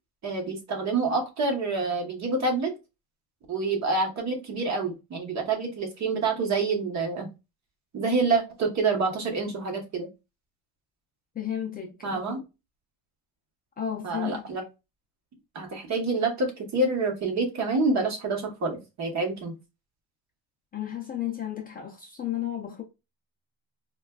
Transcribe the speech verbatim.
آه، بيستخدموا اكتر، آه، بيجيبوا تابلت، ويبقى تابلت كبير قوي، يعني بيبقى تابلت السكرين بتاعته زي ال زي اللابتوب كده، اربعتاشر انش وحاجات كده. فهمتك. فاهمة؟ اه فلا فهمت. لا، هتحتاجي اللابتوب كتير في البيت، كمان بلاش حداشر خالص، هيتعبك انت. انا حاسه ان انتي عندك حق، خصوصا ان انا ما بخرج